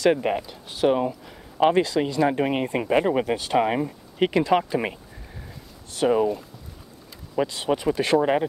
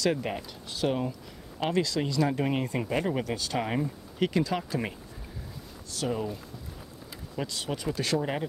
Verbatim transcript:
said that. So obviously he's not doing anything better with his time. He can talk to me. So what's what's with the short attitude?